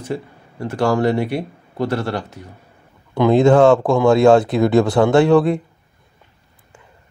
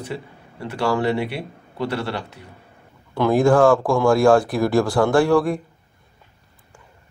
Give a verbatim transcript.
से इंतकाम लेने की कुदरत रखती हो। उम्मीद है आपको हमारी आज की वीडियो पसंद आई होगी।